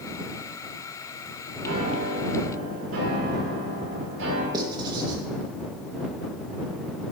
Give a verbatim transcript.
(no speech)